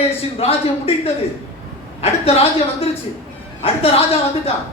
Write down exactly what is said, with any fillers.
ராஜ்யம் முடிந்தது. அடுத்த ராஜ்யம் வந்துருச்சு. அடுத்த ராஜா வந்துட்டான்.